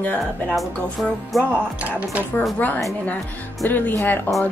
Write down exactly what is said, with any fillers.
up and I would go for a walk, I would go for a run, and I literally had all